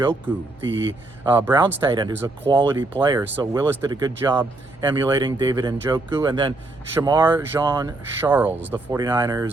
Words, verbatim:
Njoku, the uh, Browns tight end, who's a quality player. So Willis did a good job emulating David Njoku. And then Shemar Jean Charles, the 49ers